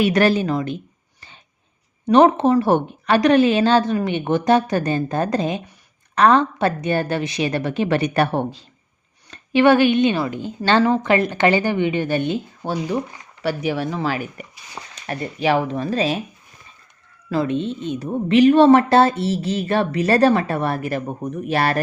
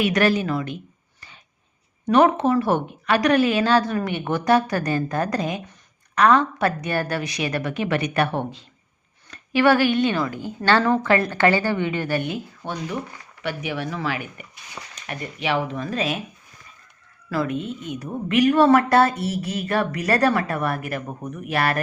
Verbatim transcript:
ಇದರಲ್ಲಿ ನೋಡಿ ನೋಡ್ಕೊಂಡು ಹೋಗಿ, ಅದರಲ್ಲಿ ಏನಾದರೂ ನಿಮಗೆ ಗೊತ್ತಾಗ್ತದೆ ಅಂತಾದರೆ ಆ ಪದ್ಯದ ವಿಷಯದ ಬಗ್ಗೆ ಬರಿತಾ ಹೋಗಿ. ಇವಾಗ ಇಲ್ಲಿ ನೋಡಿ, ನಾನು ಕಳ್ ಕಳೆದ ವಿಡಿಯೋದಲ್ಲಿ ಒಂದು ಪದ್ಯವನ್ನು ಮಾಡಿದ್ದೆ. ಅದು ಯಾವುದು ಅಂದರೆ ನೋಡಿ, ಇದು ಬಿಲ್ವ ಮಠ ಈಗೀಗ ಬಿಲದ ಮಠವಾಗಿರಬಹುದು, ಯಾರ